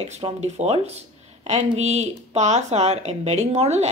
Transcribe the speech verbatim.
from defaults, and we pass our embedding model